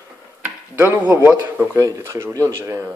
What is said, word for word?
D'un ouvre-boîte, donc là il est très joli, on dirait un,